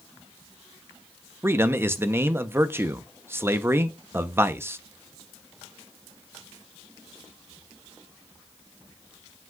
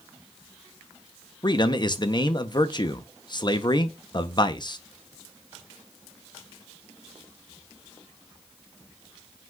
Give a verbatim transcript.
Freedom is the name of virtue, slavery of vice.